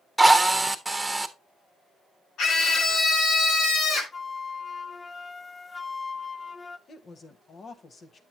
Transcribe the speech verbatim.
It was an awful situation.